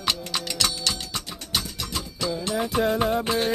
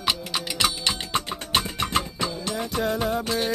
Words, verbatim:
Celebrate.